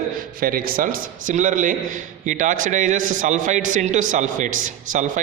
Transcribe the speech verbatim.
ferric salts. Similarly, it oxidizes sulfides into sulfates. Sulfide